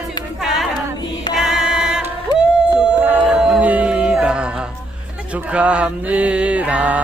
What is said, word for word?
축하합니다. 축하합니다.